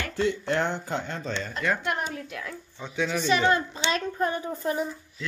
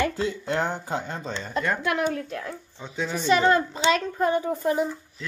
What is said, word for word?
Det er Kaj og Andrea. Og ja. Den er jo lige der, ikke? Og den er så sætter man brækken på, når du har fundet den.